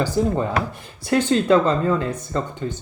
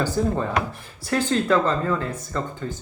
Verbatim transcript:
쓰는 거야. 셀 수 있다고 하면 s가 붙어 있어.